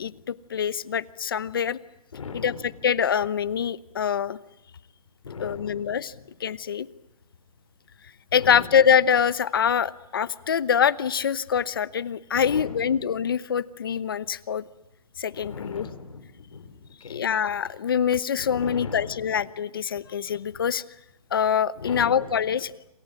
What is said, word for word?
it took place, but somewhere it affected uh, many uh, uh, members, you can say. Like after that, uh, so, uh, after that issues got started, I went only for three months for second P U. Okay. Yeah, we missed so many cultural activities, I can say, because uh, in our college